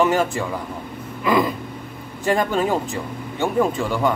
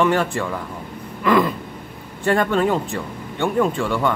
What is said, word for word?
没有酒了哈，现在不能用酒，用用酒的话。